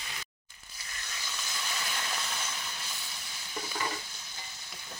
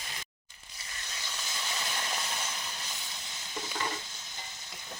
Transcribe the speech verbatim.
(no speech)